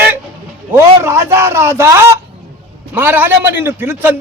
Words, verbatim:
ఓ రాజా రాజా మా రాజమ్మ నిన్ను పిలుచంది.